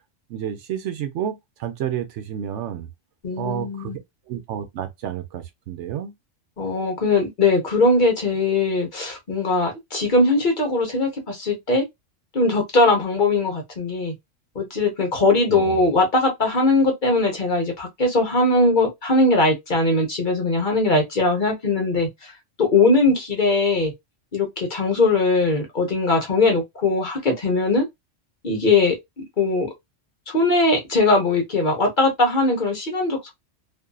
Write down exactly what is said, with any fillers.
인제 씻으시고 잠자리에 드시면 어 음. 그게 좀 더 낫지 않을까 싶은데요. 어 그냥 네 그런 게 제일 뭔가 지금 현실적으로 생각해 봤을 때 좀 적절한 방법인 것 같은 게 어찌 됐든 네. 거리도 왔다 갔다 하는 것 때문에 제가 이제 '밖에서 하는 거 하는 게 나을지 아니면 집에서 그냥 하는 게 나을지.'라고 생각했는데 또 오는 길에 이렇게 장소를 어딘가 정해 놓고 하게 되면은 이게 뭐 손에 제가 뭐 이렇게 막 왔다 갔다 하는 그런 시간적 소